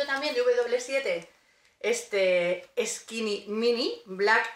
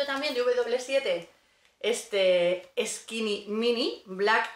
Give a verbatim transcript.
También de W siete este Skinny Mini Black